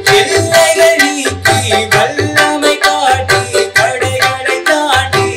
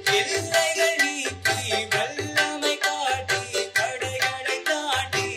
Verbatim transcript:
பிள்ளைகள் நீக்கி வல்லமை காட்டி தடைகளை தாண்டி